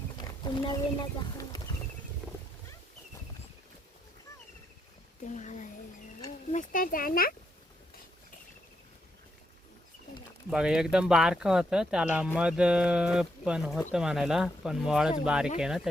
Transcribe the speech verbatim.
والنبي نجح. मस्त ना बघा एकदम बारका होतं त्याला मध पण होतं म्हणायला पण मुळच बारीक आहे ना.